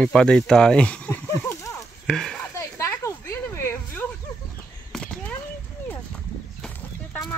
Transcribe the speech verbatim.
Pra deitar, hein? Não, pra deitar convida mesmo, viu?